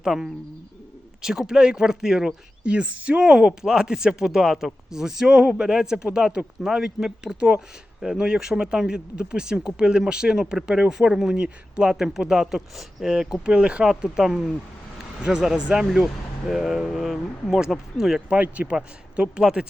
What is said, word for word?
там, чи купляє квартиру. І з цього платиться податок, з усього береться податок. Навіть ми про то, ну якщо ми там, допустимо, купили машину, при переоформленні платимо податок, купили хату, там вже зараз землю, можна, ну як пай, типа, то платиться